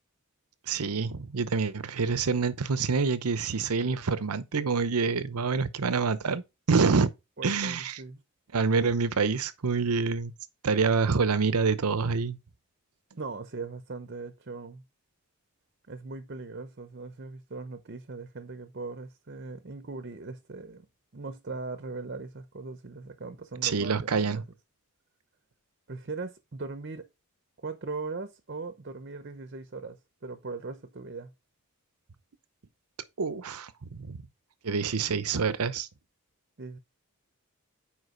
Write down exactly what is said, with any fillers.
Sí, yo también prefiero ser un alto funcionario, ya que si soy el informante, como que más o menos que van a matar. Puede ser, sí. Al menos en mi país, como que estaría bajo la mira de todos ahí. No, sí, es bastante, de hecho, es muy peligroso. No sé si has visto las noticias de gente que por este encubrir, este, mostrar, revelar esas cosas y les acaban pasando Sí, los mal. callan. Entonces, ¿prefieres dormir cuatro horas o dormir dieciséis horas, pero por el resto de tu vida? Uf, que dieciséis horas. Sí.